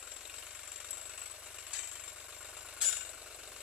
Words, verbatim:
(no speech)